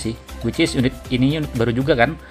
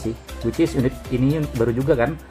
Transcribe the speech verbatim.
sih, which is unit ini unit baru juga kan.